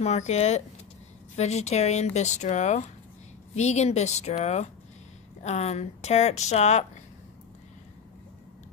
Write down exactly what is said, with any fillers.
Market, Vegetarian Bistro, Vegan Bistro, um, Tarot Shop,